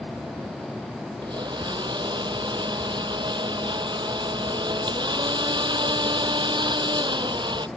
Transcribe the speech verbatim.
(no speech)